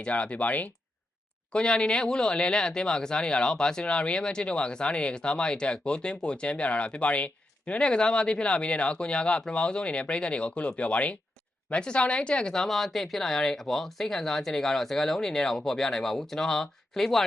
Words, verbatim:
ကြတာဖြစ်ပါတယ်။ကိုညာအနေနဲ့အခုလိုအလဲလက်အသင်းမှာကစားနေတာတော့ဘာစီလိုနာရီယယ်မက်ဒရစ်တို့မှာကစားနေတဲ့ကစားမတွေတက်ဂိုးသွင်းပိုချမ်းပြလာတာဖြစ်ပါတယ်။ဒီနေ့ကစားမအသစ်ဖြစ်လာပြီးတဲ့နောက်ကိုညာကပထမဆုံးအနေနဲ့ပြည်သက်တွေကိုအခုလိုပြောပါတယ်။ Manchester United ကစားမအသစ်ဖြစ်လာရတဲ့အပေါ်စိတ်ခံစားချက်တွေကတော့စကားလုံးအနေနဲ့တော့မဖော်ပြနိုင်ပါဘူး။ကျွန်တော်ဟာကလေးဘွား